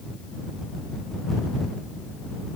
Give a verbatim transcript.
(no speech)